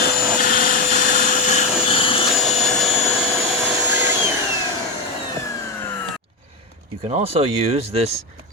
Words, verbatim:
You can also use this